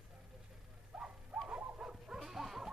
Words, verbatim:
(no speech)